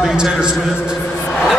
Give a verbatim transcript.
Taylor Swift.